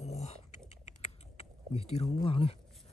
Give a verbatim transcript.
Nggih tiro wae nih.